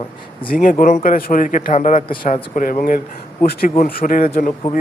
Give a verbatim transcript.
ঝিঙে গরম করে শরীরকে ঠান্ডা রাখতে সাহায্য করে এবং এর পুষ্টিগুণ শরীরের জন্য খুবই